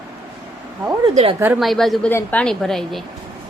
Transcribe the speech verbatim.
હા રુદ્રા, ઘરમાં એ બાજુ બધાને પાણી ભરાઈ જાય.